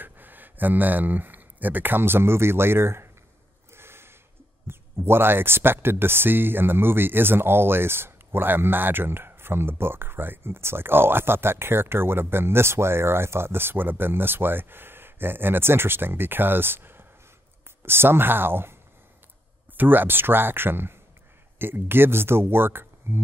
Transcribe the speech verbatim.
and then it becomes a movie later. What I expected to see in the movie isn't always what I imagined from the book, right? It's like, oh, I thought that character would have been this way, or I thought this would have been this way. And it's interesting because somehow, through abstraction, it gives the work